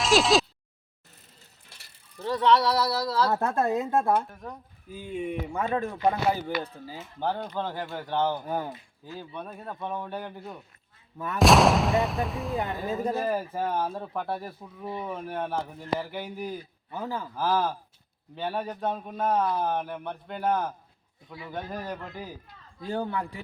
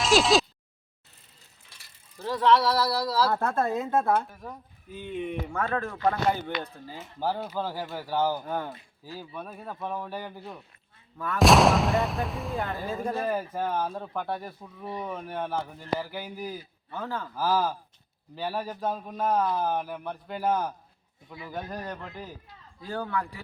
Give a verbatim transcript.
తాత ఏం తాత ఈ మారోడు పొలంకాయ పోయేస్తున్నాయి. మారోడు పొలంకాయ పోయేసి రావు. ఈ బొంద కింద పొలం ఉండే మీకు అందరూ పట్టా చేసుకుంటారు. నాకు నిన్న ఎరకైంది. అవునా? మీ అన్న చెప్తాం అనుకున్నా, నేను మర్చిపోయినా. ఇప్పుడు నువ్వు కలిసి చెప్పటి. ఏమో మాకు